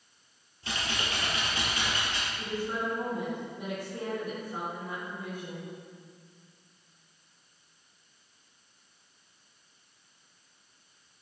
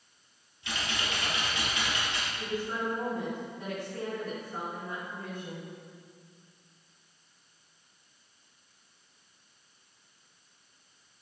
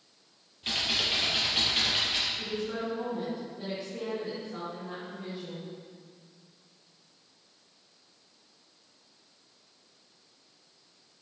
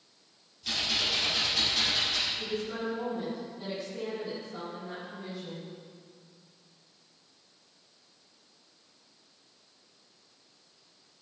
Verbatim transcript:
It was but a moment, then expanded itself in that collision.